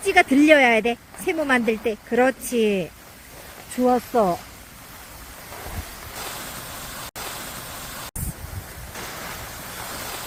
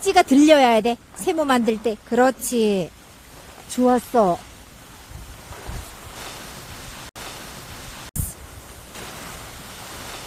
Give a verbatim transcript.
찌가 들려야 돼. 세모 만들 때. 그렇지. 좋았어.